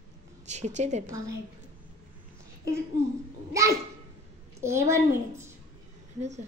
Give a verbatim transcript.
ছেঁচে দেবে এবার মেরেছি